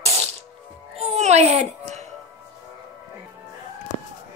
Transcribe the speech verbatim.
Oh, my head.